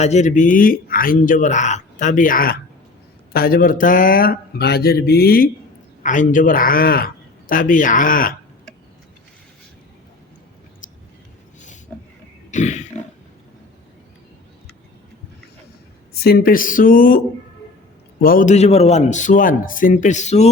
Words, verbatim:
বাজের বি আইন জবর আ তাবি আ তা জবর তা বাজের বি আইন জবর আ তাবি আ সিন পে সু ওয়াও দুই জবর ওয়ান সুয়ান সিন পে সু